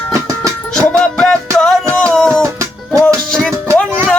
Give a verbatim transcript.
শোভা পেত পশ্চিম কন্যা